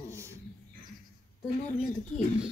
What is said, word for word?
তো নড়বেন তো কি